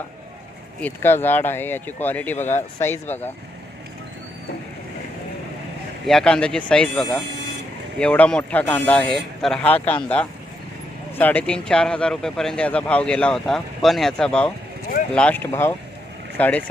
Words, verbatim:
इतका जाड आहे, याची क्वालिटी बघा, साईज बघा, या कांद्याची साईज बघा, एवढा मोठा कांदा आहे. तर हा कांदा साडेतीन चार हजार रुपयेपर्यंत याचा भाव गेला होता, पण ह्याचा भाव लास्ट भाव साडे